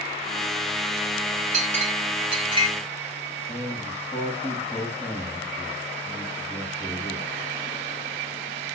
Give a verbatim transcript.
pouco em pouco a gente devia ter